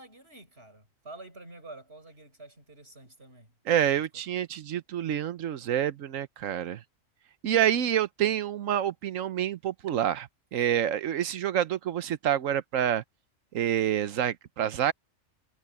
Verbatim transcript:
zagueiro aí, cara. Fala aí pra mim agora, qual zagueiro que você acha interessante também? É, eu Ficou- tinha te dito o Leandro Eusébio, né, cara? E aí eu tenho uma opinião meio impopular. É, eu- esse jogador que eu vou citar agora para para zaga,